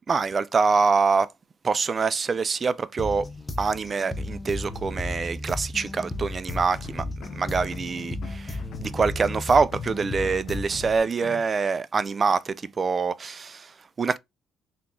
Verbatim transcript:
Ma in realtà possono essere sia proprio anime inteso come i classici cartoni animati, ma magari di, di qualche anno fa, o proprio delle, delle serie animate, tipo una